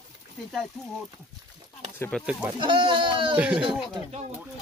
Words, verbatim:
Thì chạy thu hột. Sẽ bắt tức bắt.